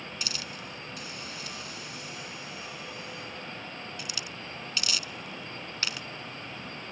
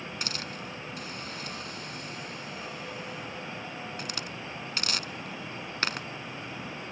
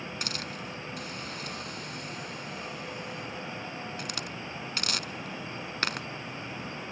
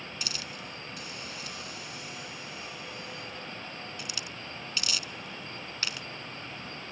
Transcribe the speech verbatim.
(no speech)